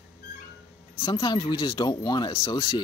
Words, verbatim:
sometimes we just don't want to associate